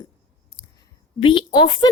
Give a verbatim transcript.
We often